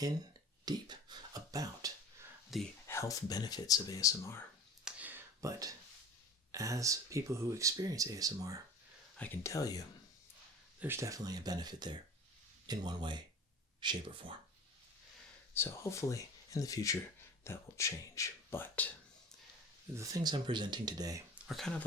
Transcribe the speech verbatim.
in deep about the health benefits of A S M R. But as people who experience A S M R, I can tell you there's definitely a benefit there in one way, shape, or form. So hopefully in the future that will change. But the things I'm presenting today are kind of